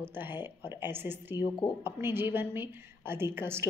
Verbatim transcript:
होता है और ऐसे स्त्रियों को अपने जीवन में अधिक कष्ट